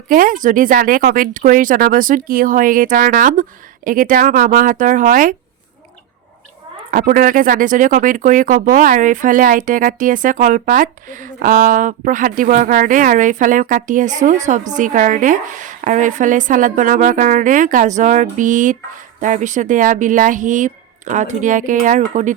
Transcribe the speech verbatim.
কে যদি জানে কমেন্ট কৰি জনাবচোন কি হয় এইকেইটাৰ নাম এইকেইটা মামাহাতৰ হয় আপোনালোকে জানে যদি কমেন্ট কৰি ক'ব আৰু এইফালে আইতে কাটি আছে কলপাত প্ৰসাদ দিবৰ কাৰণে আৰু এইফালে কাটি আছো সবজি কাৰণে আৰু এইফালে সালাড বনাবৰ কাৰণে গাজৰ বিট তাৰ পিছতে আ বিলাহী ধুনিয়াকে ইয়াৰ ৰুকনি